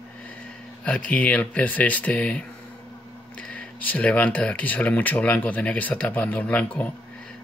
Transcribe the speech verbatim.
Aquí el pez este se levanta, aquí sale mucho blanco, tenía que estar tapando el blanco.